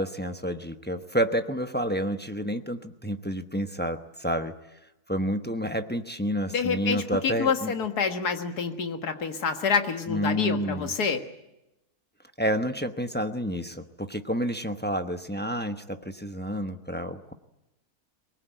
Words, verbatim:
assim, a sua dica. Foi até como eu falei, eu não tive nem tanto tempo de pensar, sabe. Foi muito repentino, De assim, eu repente, tô por que que até você não pede mais um tempinho para pensar? Será que eles não dariam para hum. você? É, eu não tinha pensado nisso, porque como eles tinham falado assim: "Ah, a gente tá precisando pra o